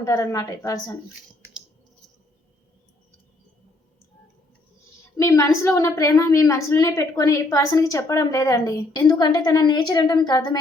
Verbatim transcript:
ఉంటారనమాట ఈ పర్సన్. మీ మనసులో ఉన్న ప్రేమ మీ మనసులోనే పెట్టుకొని ఈ పర్సన్కి చెప్పడం లేదండి. ఎందుకంటే తన నేచర్ అంటే మీకు అర్థమైంది.